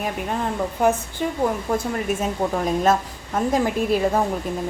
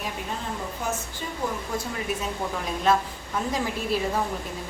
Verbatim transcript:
அப்படின்னா நம்ம first கொச்சமல்லி design போட்டோம் இல்லைங்களா, அந்த மெட்டீரியலில் தான் உங்களுக்கு இந்த